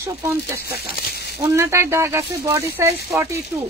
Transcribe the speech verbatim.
একশো পঞ্চাশ টাকা। ওন্নাটায় দাগ আছে, বডি সাইজ ফর্টি টু।